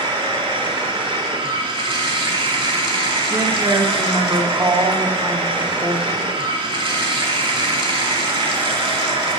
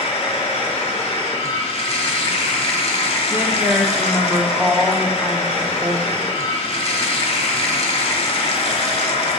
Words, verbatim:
Your turn to remember all the times you told you.